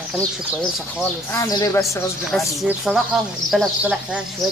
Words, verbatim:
ما كانتش كويسه خالص. اعمل ايه بس غصب عني. بس بصراحه البلد طلع فيها شويه